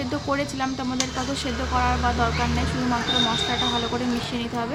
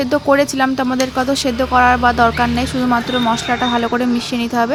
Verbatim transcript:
সেদ্ধ করেছিলাম, তো আমাদের কত সেদ্ধ করার বা দরকার নেই, শুধুমাত্র মশলাটা ভালো করে মিশিয়ে নিতে হবে।